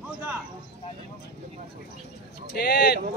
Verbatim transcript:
Ten.